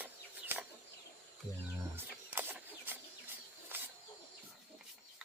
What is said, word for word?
Ya.